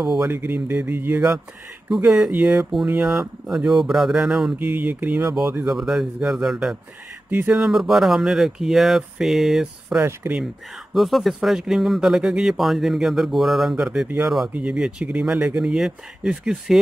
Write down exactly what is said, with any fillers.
वो वाली क्रीम दे दीजिएगा, क्योंकि ये पूनिया जो ब्रादरन है उनकी ये क्रीम है बहुत ही ज़बरदस्त इसका रिज़ल्ट है। तीसरे नंबर पर हमने रखी है फेस फ्रेश क्रीम। दोस्तों फेस फ्रेश क्रीम का मतलब है कि ये पाँच दिन के अंदर गोरा रंग कर देती है और बाकी ये भी अच्छी क्रीम है, लेकिन ये इसकी